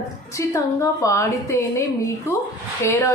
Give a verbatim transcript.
ఖచ్చితంగా వాడితేనే మీకు హెయిర్